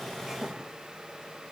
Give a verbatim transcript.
(no speech)